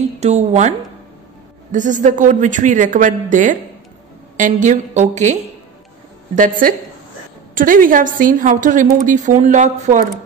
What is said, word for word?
two one. This is the code which we recommend there, and give OK. That's it. Today we have seen how to remove the phone lock for